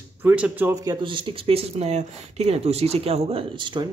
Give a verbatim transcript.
fluids absorb किया तो cystic spaces बनाया, ठीक है ना, तो इसी से क्या होगा, स्टेरॉइड